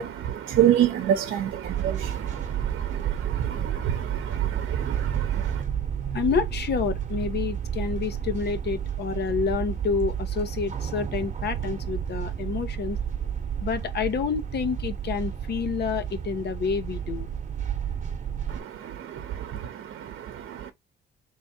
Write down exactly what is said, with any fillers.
truly understand the emotion. I'm not sure. Maybe it can be stimulated or uh, learned to associate certain patterns with the emotions, but I don't think it can feel uh, it in the way we do.